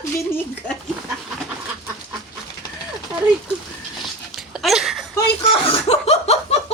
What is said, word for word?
Binigay. Aray ko. Ay, hoy ko.